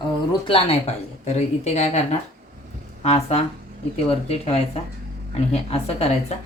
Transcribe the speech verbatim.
रुतला नाही पाहिजे. तर इथे काय करणार, हा असा इथे वरती ठेवायचा आणि हे असं करायचं